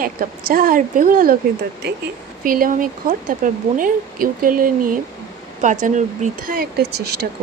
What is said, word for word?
এক কাপ চা আর বেহুলা লক্ষিন্দর থেকে ফিরলাম আমি ঘর। তারপর বোনের ইউকেলে নিয়ে বাজানোর বৃথা একটা চেষ্টা করি।